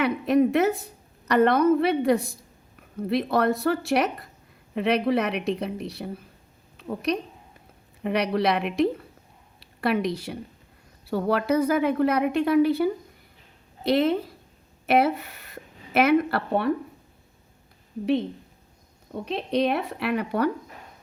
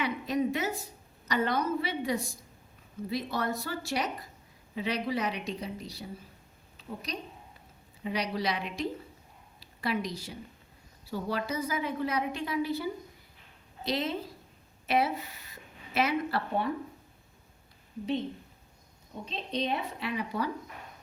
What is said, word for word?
And in this, along with this, we also check regularity condition. Okay, regularity condition. So what is the regularity condition? A F N upon B. Okay, A F N upon